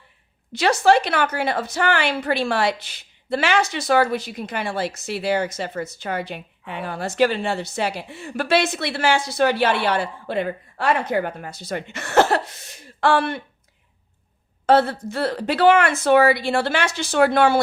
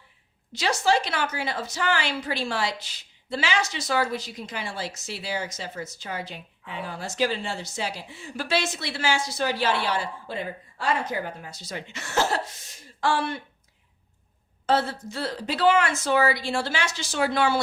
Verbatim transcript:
Just like in Ocarina of Time, pretty much, the Master Sword, which you can kind of, like, see there, except for it's charging. Hang on, let's give it another second. But basically, the Master Sword, yada yada, whatever. I don't care about the Master Sword. um, uh, the, the Big Goron Sword, you know, the Master Sword normally